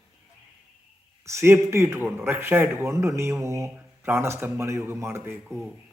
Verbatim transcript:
Safety ಇಟ್ಕೊಂಡು, ರಕ್ಷೆ ಇಟ್ಕೊಂಡು ನೀವು ಪ್ರಾಣಸ್ತಂಭನ ಯೋಗ ಮಾಡಬೇಕು.